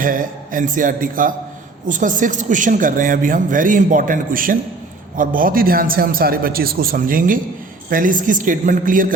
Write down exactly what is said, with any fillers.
है एनसीईआरटी का, उसका सिक्स्थ क्वेश्चन कर रहे हैं अभी हम। वेरी इंपॉर्टेंट क्वेश्चन और बहुत ही ध्यान से हम सारे बच्चे इसको समझेंगे। पहले इसकी स्टेटमेंट क्लियर